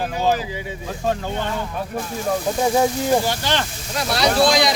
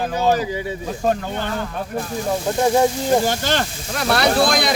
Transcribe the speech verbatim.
બસો નવ્વાણું